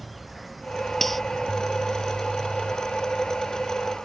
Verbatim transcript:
(no speech)